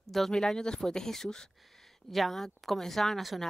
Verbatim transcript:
dos mil años después de Jesús, ya comenzaban a sonar